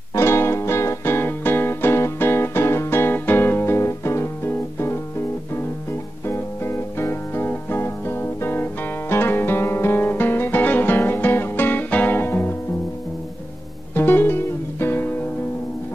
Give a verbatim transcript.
(no speech)